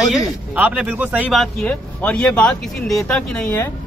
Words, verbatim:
ये आपने बिल्कुल सही बात की है और ये बात किसी नेता की नहीं है,